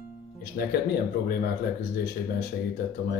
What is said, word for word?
És neked milyen problémák leküzdésében segített a